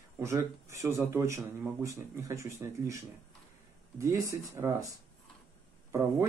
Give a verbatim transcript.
Уже все заточено, не могу снять, не хочу снять лишнее. десять раз проводим.